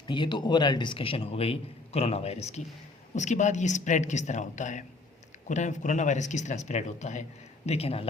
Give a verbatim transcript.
ये तो overall discussion हो गई कोरोना वायरस की। उसके बाद ये स्प्रेड किस तरह होता है, कोरोना वायरस किस तरह स्प्रेड होता है। देखिए ना,